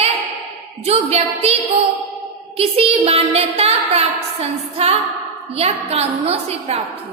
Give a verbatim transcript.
जो व्यक्ति को किसी मान्यता प्राप्त संस्था या कानूनों से प्राप्त हो।